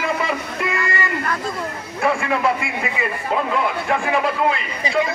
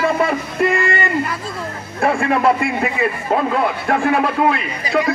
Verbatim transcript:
Number তিন, jersey number তিন থেকে বন্ধ, জার্সি নাম্বার দুই।